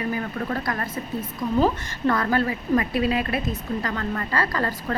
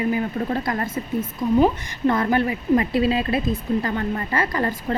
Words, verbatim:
మేము ఎప్పుడు కూడా కలర్స్ తీసుకోము, నార్మల్ మట్టి వినాయకుడే తీసుకుంటాం అన్నమాట. కలర్స్ కూడా